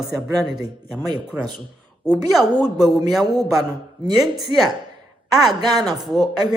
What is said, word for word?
se abra ne de yama ye kura so obi a wo gba wo mi a wo ba no nyenti a a Ghana fo